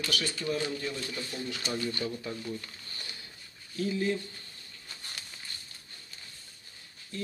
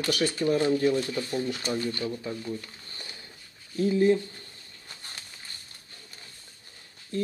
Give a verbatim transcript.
Это шесть килограмм делать, это полмешка где-то вот так будет. Или...